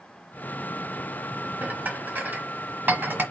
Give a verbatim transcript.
(no speech)